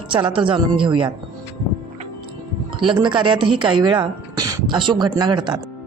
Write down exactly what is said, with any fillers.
चला तर जाणून घेऊयात. लग्न कार्यातही काही वेळा अशुभ घटना घडतात.